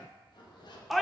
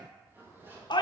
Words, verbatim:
(no speech)